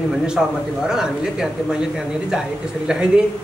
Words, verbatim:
भन्ने सहमति भएर हामीले त्यहाँ मैले त्यहाँनिर जाहेँ त्यसरी लेखाइदिएँ।